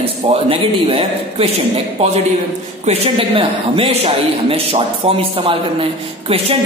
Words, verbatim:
Negative है, question tag positive है। Question tag में हमेशा ही हमें शॉर्ट फॉर्म इस्तेमाल करना है। क्वेश्चन